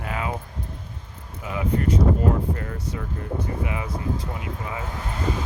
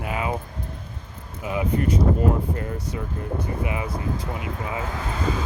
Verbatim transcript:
now. Uh, Future Warfare circa two thousand twenty-five.